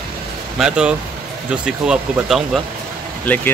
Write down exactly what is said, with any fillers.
मैं तो जो सीखा वो आपको बताऊंगा, लेकिन